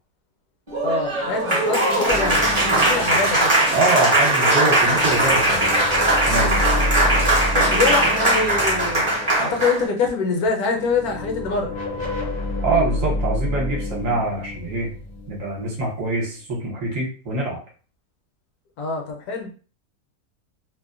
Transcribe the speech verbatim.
اه لازم تحط كده اه عادي اعتقد انت كان كافي بالنسبه لي. تعالى كده على الحاجات اللي بره. اه بالظبط، عاوزين بقى نجيب سماعه عشان ايه نبقى نسمع كويس صوت محيطي ونلعب. اه طب حلو.